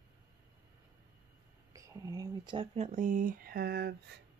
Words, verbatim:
Okay, we definitely have